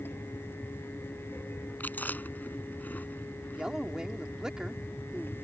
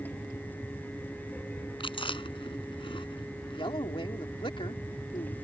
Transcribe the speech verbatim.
Yellow wing, the flicker. Hmm.